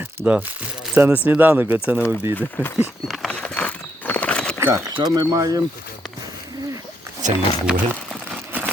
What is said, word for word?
Да. Це не сніданок, а це на обід. Так, що ми маємо? Це ми бургер.